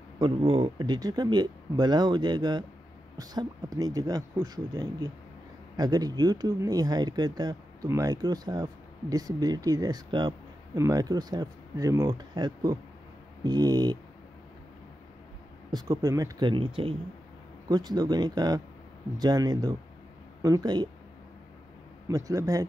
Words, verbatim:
और वो एडिटर का भी भला हो जाएगा, सब अपनी जगह खुश हो जाएंगे। अगर यूट्यूब नहीं हायर करता तो Microsoft disability desktop, Microsoft remote help को ये उसको पेमेंट करनी चाहिए। कुछ लोगों ने कहा जाने दो, उनका ये मतलब है